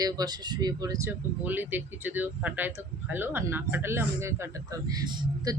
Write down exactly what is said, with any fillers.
বসে শুয়ে পড়েছে, ওকে বলি দেখি যদি ও খাটায় তো ভালো, আর না খাটালে আমাকে কাটাতে হবে। তো